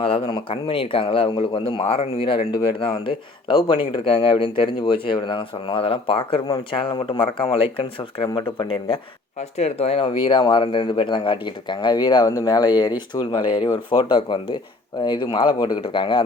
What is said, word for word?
அதாவது நம்ம கண்மணி இருக்காங்கள்ல, அவங்களுக்கு வந்து மாறன் வீரா ரெண்டு பேர் தான் வந்து லவ் பண்ணிக்கிட்டு இருக்காங்க அப்படின்னு தெரிஞ்சு போச்சு அப்படின்னு தாங்க சொல்லணும். அதெல்லாம் பார்க்குறப்ப நம்ம சேனலை மட்டும் மறக்காமல் லைக் அண்ட் சப்ஸ்கிரைப் மட்டும் பண்ணிடுங்க. ஃபஸ்ட்டு எடுத்தோடனே நம்ம வீரா மாறன் ரெண்டு பேர் தான் காட்டிக்கிட்டு இருக்காங்க. வீரா வந்து மேலே ஏறி ஸ்டூல் மேலே ஏறி ஒரு ஃபோட்டோவுக்கு வந்து இது மாலை போட்டுக்கிட்டு இருக்காங்க.